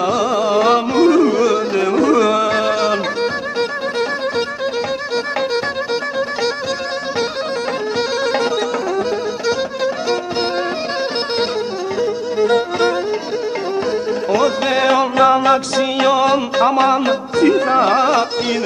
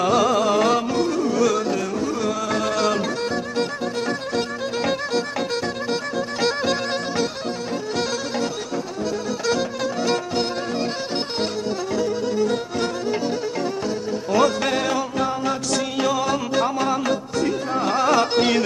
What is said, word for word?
Aman